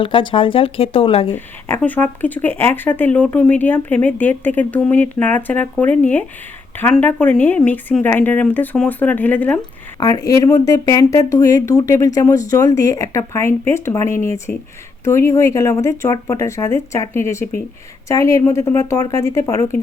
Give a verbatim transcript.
হালকা ঝাল ঝাল খেতেও লাগে। এখন সব কিছুকে একসাথে লো টু মিডিয়াম ফ্লেমে দেড় থেকে দু মিনিট নাড়াচাড়া করে নিয়ে ঠান্ডা করে নিয়ে মিক্সিং গ্রাইন্ডারের মধ্যে সমস্তটা ঢেলে দিলাম। আর এর মধ্যে প্যানটা ধুয়ে দু টেবিল চামচ জল দিয়ে একটা ফাইন পেস্ট বানিয়ে নিয়েছি। তৈরি হয়ে গেল আমাদের চটপটা স্বাদের চাটনি রেসিপি। চাইলে এর মধ্যে তোমরা তড়কা দিতে পারো, কিন্তু